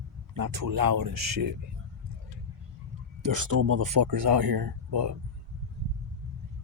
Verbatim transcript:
not too loud and shit. There's still motherfuckers out here, but